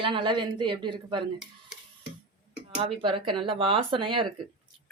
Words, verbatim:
எல்லாம் நல்லா வெந்து எப்படி இருக்கு பாருங்க, ஆவி பறக்க நல்ல வாசனையா இருக்கு.